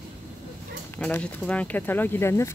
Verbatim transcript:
Voilà, j'ai trouvé un catalogue, il est à neuf